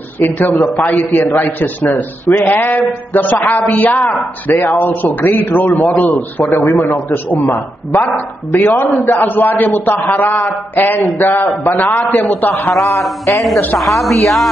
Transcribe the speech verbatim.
in terms of piety and righteousness. We have the Sahabiyat. They are also great role models for the women of this ummah. But beyond the Azwaj Mutahharat and the Banat Mutahharat and the Sahabiyat,